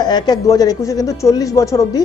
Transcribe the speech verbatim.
এক এক দু হাজার একুশে কিন্তু চল্লিশ বছর অবধি